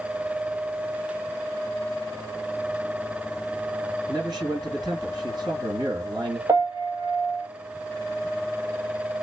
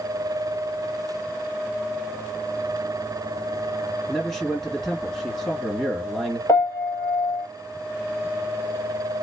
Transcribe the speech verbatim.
Whenever she went to the temple, she saw her mirror lying